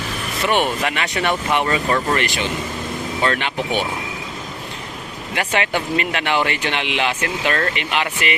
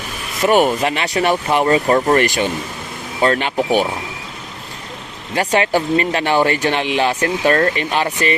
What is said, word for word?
through the National Power Corporation or NAPOCOR. The site of Mindanao Regional Center, M R C